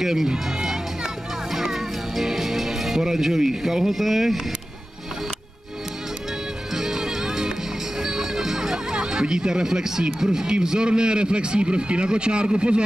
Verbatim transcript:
v oranžových kalhotech. Vidíte reflexní prvky, vzorné reflexní prvky na kočárku. Pozor.